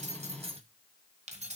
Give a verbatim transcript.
(no speech)